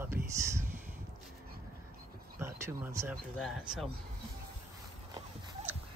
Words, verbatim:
puppies about two months after that. So